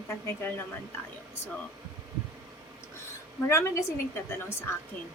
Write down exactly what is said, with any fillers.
technical naman tayo. So, marami kasi nagtatanong sa akin